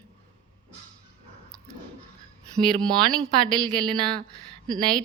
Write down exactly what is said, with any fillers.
మీరు మార్నింగ్ పార్టీలకి వెళ్ళినా నైట్